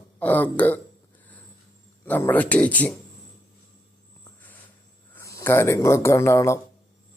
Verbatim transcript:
അതൊക്കെ നമ്മുടെ ടീച്ചിങ് കാര്യങ്ങളൊക്കെ ഉണ്ടാവണം.